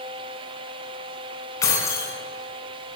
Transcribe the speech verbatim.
(no speech)